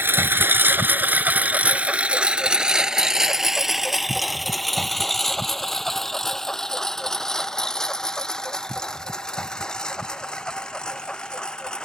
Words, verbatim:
(no speech)